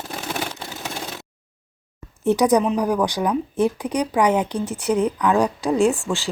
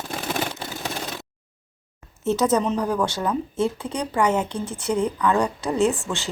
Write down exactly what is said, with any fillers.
এটা যেমনভাবে বসালাম এর থেকে প্রায় এক ইঞ্চি ছেড়ে আরও একটা লেস বসিয়ে